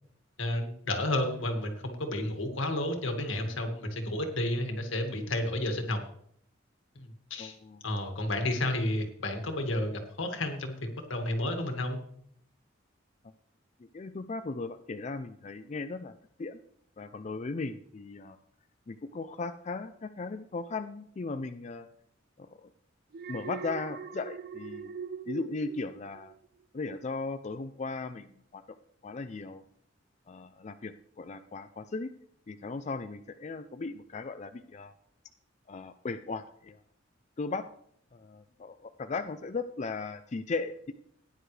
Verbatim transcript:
Ờ, đỡ hơn và mình không có bị ngủ quá lố cho cái ngày hôm sau mình sẽ ngủ ít đi á, thì nó sẽ bị thay đổi giờ sinh học. Ừm. Ồ. Ờ, còn bạn thì sao? Thì bạn có bao giờ gặp khó khăn trong việc bắt đầu ngày mới của mình hông? Ờ, những cái phương pháp vừa rồi bạn kể ra mình thấy nghe rất là thực tiễn. Và còn đối với mình thì, ờ, mình cũng có khá khá khá khá những khó khăn khi mà mình, ờ, ờ, mở mắt ra thức dậy. Thì ví dụ như, kiểu là, có thể là do tối hôm qua mình hoạt động quá là nhiều, ờ, làm việc, gọi là, quá quá sức ấy, thì sáng hôm sau thì mình sẽ có bị một cái, gọi là, bị, ờ, ờ, uể oải, ờ, cơ bắp, ờ, có có cảm giác nó sẽ rất là trì trệ.